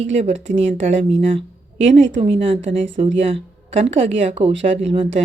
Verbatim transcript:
ಈಗಲೇ ಬರ್ತೀನಿ ಅಂತಾಳೆ ಮೀನಾ. ಏನಾಯಿತು ಮೀನಾ ಅಂತಾನೆ ಸೂರ್ಯ. ಕನಕಾಗಿ ಯಾಕೋ ಹುಷಾರಿಲ್ವಂತೆ,